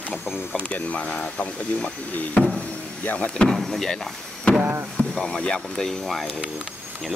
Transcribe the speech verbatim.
một công công trình mà không có vướng mắc cái gì giao hết cho nó, nó dễ làm. Dạ. Còn mà giao công ty ngoài thì